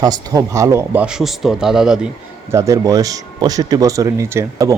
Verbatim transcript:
স্বাস্থ্য ভালো বা সুস্থ দাদা দাদি যাদের বয়স পঁয়ষট্টি বছরের নিচে এবং